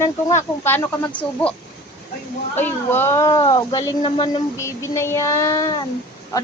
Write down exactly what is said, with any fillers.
Tignan ko nga kung paano ka magsubo. Ay, wow. Ay, wow. Galing naman ng baby na yan.